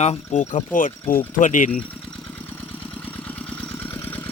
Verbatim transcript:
เนาะปลูกข้าวโพดปลูกถั่วดิน